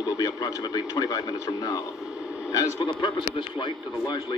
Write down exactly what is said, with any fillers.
will be approximately twenty-five minutes from now. As for the purpose of this flight to the largely